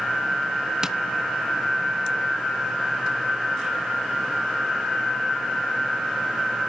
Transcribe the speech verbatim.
(no speech)